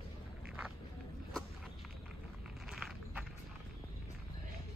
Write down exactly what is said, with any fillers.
(no speech)